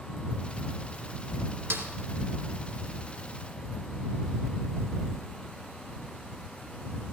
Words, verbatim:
(no speech)